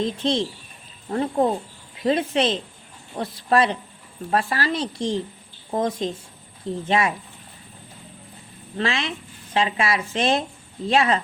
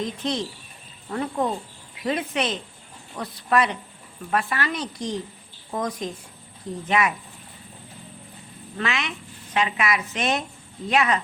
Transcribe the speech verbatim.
थी, उनको फिर से उस पर बसाने की कोशिश की जाए। मैं सरकार से यह